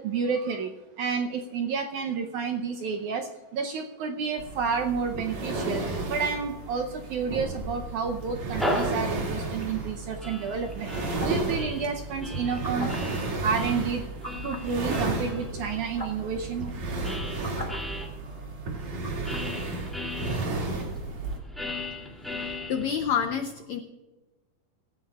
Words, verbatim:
bureaucracy. And if India can refine these areas, the shift could be a far more beneficial. But I am also curious about how both countries are investing in research and development. Do you feel India spends enough on R and D to truly compete with China in innovation? To be honest, it